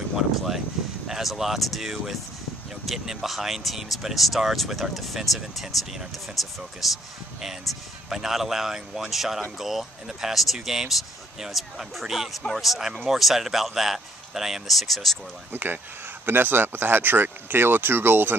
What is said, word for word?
we want to play. That has a lot to do with you know, getting in behind teams, but it starts with our defensive intensity and our defensive focus. And by not allowing one shot on goal in the past two games, you know, it's, I'm pretty more I'm more excited about that than I am the six oh scoreline. Okay, Vanessa with a hat trick, Kayla two goals. And